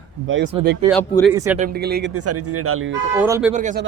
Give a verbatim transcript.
भाई उसमें देखते हैं आप पूरे इस अटेम्प्ट के लिए कितनी सारी चीज़ें डाली हुई है। तो ओवरऑल पेपर कैसा था